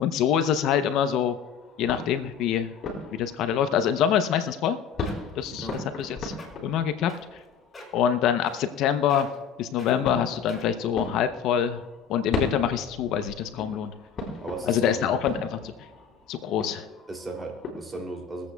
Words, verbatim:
Und so ist es halt immer so, je nachdem, wie, wie das gerade läuft. Also im Sommer ist es meistens voll. Das, das hat bis jetzt immer geklappt. Und dann ab September bis November hast du dann vielleicht so halb voll. Und im Winter mache ich es zu, weil sich das kaum lohnt. Also da ist der Aufwand einfach zu, zu groß. Ist dann halt, ist dann nur, also